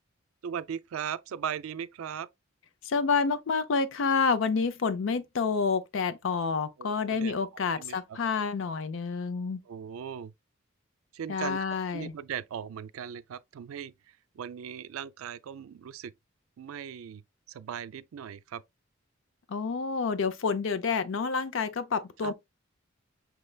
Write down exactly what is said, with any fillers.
สวัสดีครับสบายดีไหมครับสบายมากๆเลยค่ะวันนี้ฝนไม่ตกแดดออกโอ้ก็ได้มีโอแดดออกกาสใช่ไหมครับซักผ้าหน่อยหนึ่งโอ้เช่นใชกันครับที่นี่่ก็แดดออกเหมือนกันเลยครับทำให้วันนี้ร่างกายก็รู้สึกไม่สบายนิดหน่อยครับอ๋อเดี๋ยวฝนเดี๋ยวแดดเนาะร่างกายก็ปรับตัวครับ